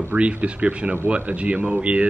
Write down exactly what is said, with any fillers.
A brief description of what a G M O is.